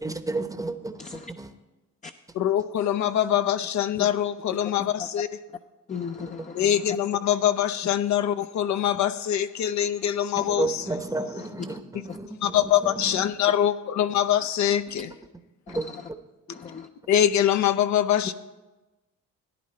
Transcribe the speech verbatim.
Rokoloma baba bashanda rokoloma base. Egeloma baba bashanda rokoloma base kelengeloma bose. Ikoloma baba bashanda rokoloma base ke. Egeloma baba bashanda